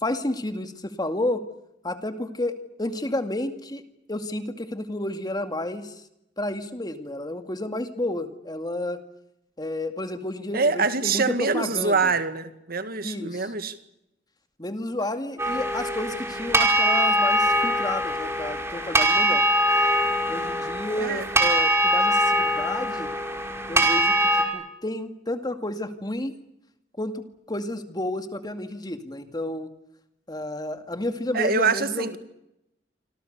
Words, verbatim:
faz sentido isso que você falou, até porque antigamente eu sinto que a tecnologia era mais para isso mesmo, né? Ela era uma coisa mais boa. Ela, é, por exemplo, hoje em dia... É, a gente tinha menos usuário, né? Menos, menos... menos usuário e as coisas que tinham, acho que eram as mais filtradas, né? Para ter uma qualidade melhor. Hoje em dia, é, com mais acessibilidade, eu vejo que tipo, tem tanta coisa ruim quanto coisas boas propriamente dito, né? Então, uh, a minha filha... É, eu acho assim...